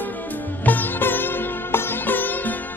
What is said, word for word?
(no speech)